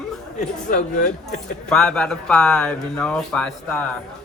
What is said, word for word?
It's so good. Five out of five, you know, five star.